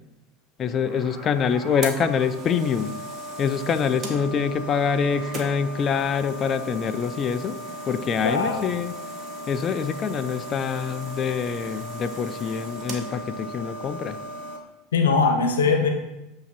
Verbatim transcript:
Ese- esos canales, o eran canales premium, esos canales que uno tiene que pagar extra en Claro para tenerlos y eso, porque A M C, eso, ese canal no está de, de por sí en, en el paquete que uno compra. Sí, no, A M C